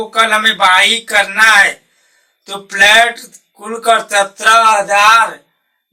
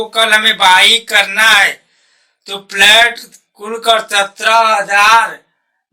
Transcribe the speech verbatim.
तो कल हमें बाई करना है, तो फ्लैट कुल का सत्रह हजार